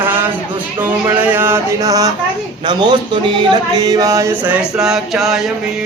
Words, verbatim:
नमोस्तु नीलग्रीवाय सहस्राक्षाय